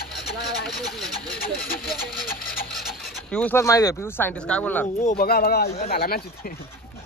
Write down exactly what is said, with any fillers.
पियुषलाच माहिती आहे, पियुष सायंटिस्ट काय बोलला. हो बघा बघा झाला मॅच.